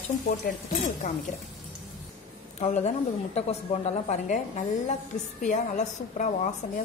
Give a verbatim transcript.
போட்டு எடுத்துட்டு உங்களுக்கு காமிக்கிறேன். அவ்வளோதான் நம்மளுக்கு முட்டைக்கோஸ் போண்டாலாம் பாருங்கள், நல்லா கிறிஸ்பியாக நல்லா சூப்பராக வாசனையாக